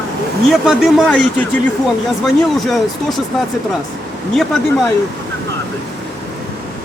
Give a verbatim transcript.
Не поднимаете телефон. Я звонил уже сто шестнадцать раз. Не поднимаю.